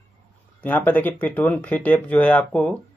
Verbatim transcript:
यहाँ पे देखिए पिटून फिट ऐप जो है आपको